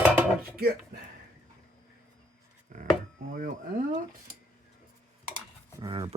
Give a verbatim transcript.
Let's get our oil out. Our